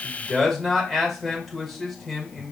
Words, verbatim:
He does not ask them to assist him in